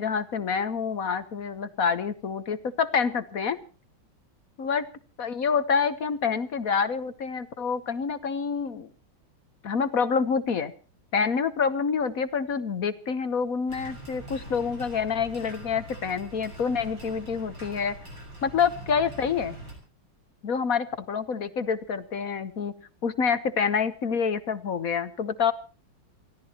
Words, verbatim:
जहाँ से मैं हूँ वहां से भी मतलब साड़ी सूट ये सब सब पहन सकते हैं। बट ये होता है कि हम पहन के जा रहे होते हैं तो कहीं ना कहीं हमें प्रॉब्लम होती है। पहनने में प्रॉब्लम नहीं होती है, पर जो देखते हैं लोग उनमें से कुछ लोगों का कहना है कि लड़कियां ऐसे पहनती हैं तो नेगेटिविटी होती है। मतलब क्या ये सही है? जो हमारे कपड़ों को लेके जज करते हैं कि उसने ऐसे पहना है, इसीलिए ये सब हो गया, तो बताओ।